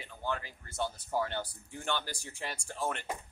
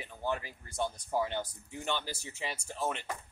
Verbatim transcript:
And a lot of inquiries on this car now, so do not miss your chance to own it.